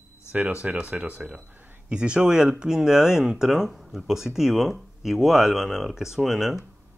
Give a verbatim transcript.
cero cero cero cero. Y si yo voy al pin de adentro, el positivo, igual van a ver que suena.